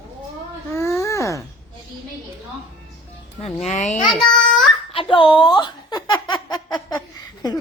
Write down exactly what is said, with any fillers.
อ่าดีไม่เห็นเนาะนั่นไงอะโดอะโด